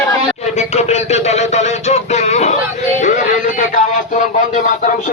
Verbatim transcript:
বিক্ষোভ রেলতে দলে দলে যোগ দিন। এই রেলিকে আওয়াজ তুলুন, বন্দে মাতরম।